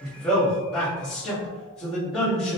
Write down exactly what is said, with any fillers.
but fell back a step so that none should